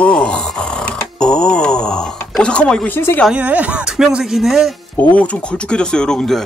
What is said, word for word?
어, 어, 어 잠깐만 이거 흰색이 아니네? 투명색이네? 오 좀 걸쭉해졌어요 여러분들.